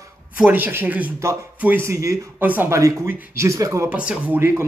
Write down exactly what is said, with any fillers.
faut aller chercher un résultat, faut essayer, on s'en bat les couilles. J'espère qu'on va pas se faire voler comme